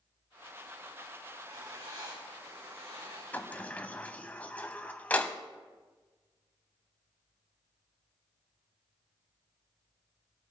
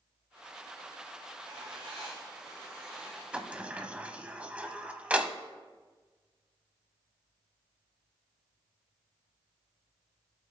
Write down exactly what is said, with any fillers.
(no speech)